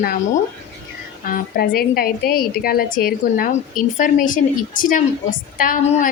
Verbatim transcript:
నాము present అయితే ఇటుకాల చేరుకున్నాం. Information ఇచ్చినాం వస్తాము